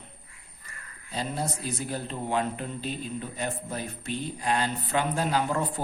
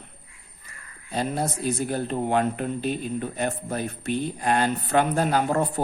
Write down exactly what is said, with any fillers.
Ns is equal to one twenty into F by P, and from the number of